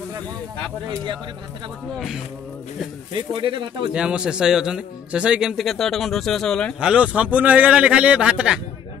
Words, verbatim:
शेषाई अच्छा शेषाई केमती केत कौन रोषेई गलानी हेलो संपूर्ण हो गलानी खाली भातटा